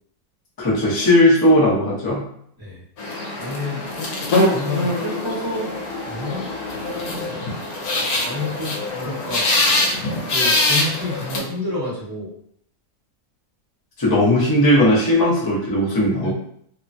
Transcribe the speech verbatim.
그렇죠. 실소라고 하죠. 네. 힘들어 가지고. 저 너무 힘들거나 실망스러울 때도 웃음이 나오고